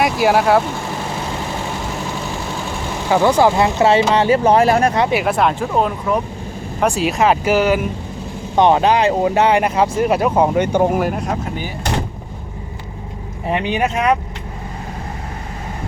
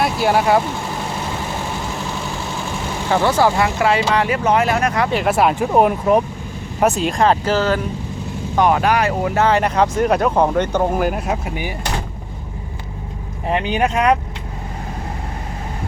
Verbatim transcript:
ห้าเกียร์นะครับขับทดสอบทางไกลมาเรียบร้อยแล้วนะครับเอกสารชุดโอนครบภาษีขาดเกินต่อได้โอนได้นะครับซื้อกับเจ้าของโดยตรงเลยนะครับคันนี้แอร์มีนะครับ